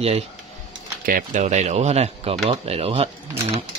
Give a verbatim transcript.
dây kẹp đều đầy đủ hết nè, cò bóp đầy đủ hết.